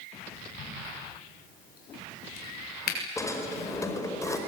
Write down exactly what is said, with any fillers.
(no speech)